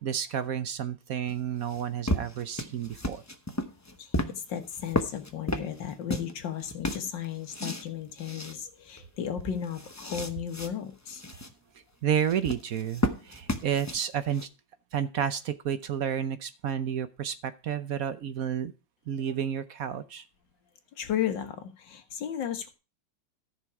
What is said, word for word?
discovering something no one has ever seen before. It's that sense of wonder that really draws me to science documentaries. They open up whole new worlds. They really do. It's a fan- fantastic way to learn, expand your perspective without even leaving your couch. True though, seeing those